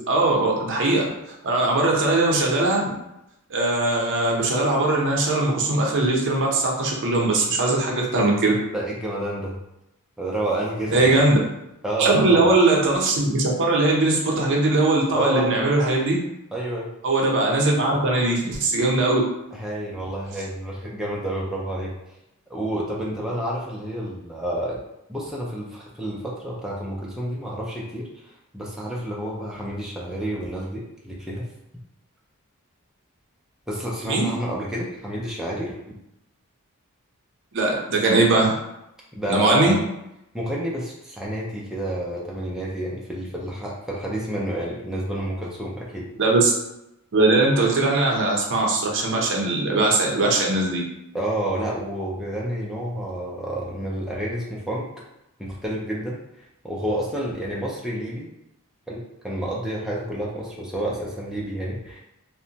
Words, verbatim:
اه ده حقيقه. انا عباره السنه دي انا مشغلها، آه مشغلها عباره ان انا اشتغل ام كلثوم اخر الليل كده بعد الساعه اتناشر كل يوم، بس مش عايز حاجه اكتر من كده. ده ايه الجمدان ده؟ روقان ده هي جدا. جامده. اه شايف اه اللي هو اه التاتش المشفره اللي هي البيس سبوت الحاجات دي، اللي هو الطبقه اللي اه بنعمله الحاجات دي. ايوه. هو ده بقى نازل معاه السنه دي بس جامده قوي. هايل والله، هايل جامد أوي، برافو عليك. وطب انت بقى عارف اللي هي ال- آه، بص انا في الف- في الفترة بتاعت ام كلثوم دي ما اعرفش كتير، بس عارف اللي هو بقى حميد الشاعري والناس دي اللي فيها. بس سمعت عنه مين؟ قبل كده حميد الشاعري. لا ده كان ايه بقى؟ ده ده مغني؟ مغني بس تسعيناتي كده تمانيناتي، يعني في ال- في الح- في الحديث منه، يعني بالنسبة لأم كلثوم أكيد. لا بس بدل انت قلت لي انا هسمعه الصراحه عشان بعشق ال- بعشق بعشق الناس دي. اه لا، وبيغني نوع آه، من الأغاني اسمه فانك، مختلف جدا. وهو أصلا يعني مصري ليبي، حلو، كان مقضي حياته كلها في مصر، وسواء أساسا ليبي يعني.